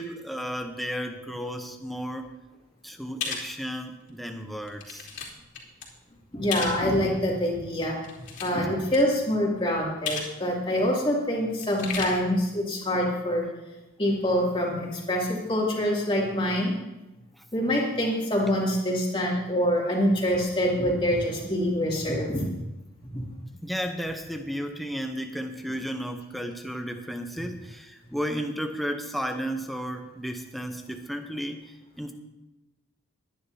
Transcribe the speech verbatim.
Uh, there grows more through action than words. Yeah, I like that idea. Uh, it feels more grounded, but I also think sometimes it's hard for people from expressive cultures like mine. We might think someone's distant or uninterested when they're just being reserved. Yeah, that's the beauty and the confusion of cultural differences. We interpret silence or distance differently. In